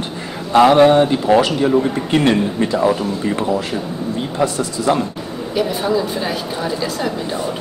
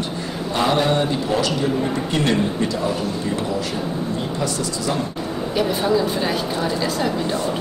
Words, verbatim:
Aber die Branchendialoge beginnen mit der Automobilbranche. Wie passt das zusammen? Ja, wir fangen vielleicht gerade deshalb mit der Automobilbranche